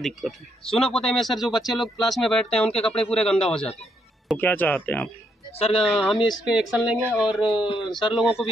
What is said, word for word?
दिक्कत है। सुनापोते में सर जो बच्चे लोग क्लास में बैठते हैं उनके कपड़े पूरे गंदा हो जाते हैं। तो क्या चाहते हैं आप? सर हम इस पे एक्शन लेंगे और सर लोगों को भी